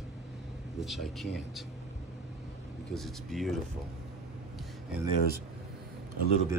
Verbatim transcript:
which I can't because it's beautiful. And there's a little bit